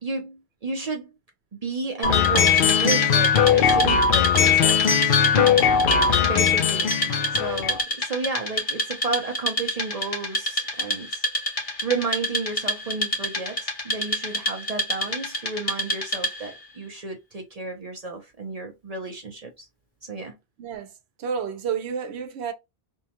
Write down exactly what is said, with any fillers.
you you should be an overachiever, but you shouldn't break yourself, basically. So so yeah, like it's about accomplishing goals and reminding yourself when you forget that you should have that balance to remind yourself that you should take care of yourself and your relationships. So yeah. Yes, totally. So you have you've had